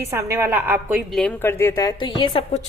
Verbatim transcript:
सामने वाला आपको ही ब्लेम कर देता है। तो ये सब कुछ